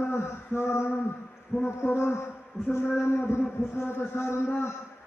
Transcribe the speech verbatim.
Şahının konaktары Uşun Bayramına bugün Кушкарата шаарында